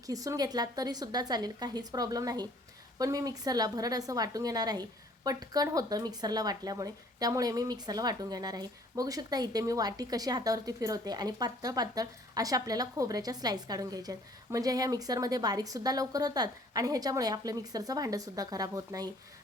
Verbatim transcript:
खिसून घेतलात तरीसुद्धा चालेल, काहीच प्रॉब्लेम नाही. पण मी मिक्सरला भरड असं वाटून घेणार आहे. पटकन होतं मिक्सरला वाटल्यामुळे, त्यामुळे मी मिक्सरला वाटून घेणार आहे. बघू शकता इथे मी वाटी कशी हातावरती फिरवते आणि पातळ पातळ अशा आपल्याला खोबऱ्याच्या स्लाइस काढून घ्यायच्या आहेत. म्हणजे ह्या मिक्सरमध्ये बारीकसुद्धा लवकर होतात आणि ह्याच्यामुळे आपलं मिक्सरचं भांडंसुद्धा खराब होत नाही.